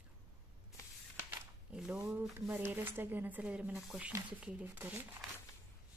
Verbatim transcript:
ಎಲ್ಲೋ ತುಂಬ ರೇರೆಸ್ಟ್ ಆಗಿ ಒಂದೊಂದ್ಸಲ ಇದ್ರ ಮೇಲೆ ಕ್ವಶನ್ಸ್ ಕೇಳಿರ್ತಾರೆ.